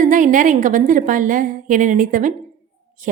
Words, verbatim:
இருந்தால் இந்நேரம் இங்கே வந்திருப்பான்ல என நினைத்தவன்